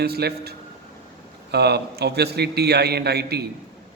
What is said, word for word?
left. Uh, obviously T I and I T